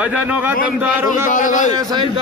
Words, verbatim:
भजनों का दमदारों का